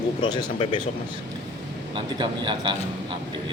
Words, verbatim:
Tunggu proses sampai besok, Mas. Nanti kami akan update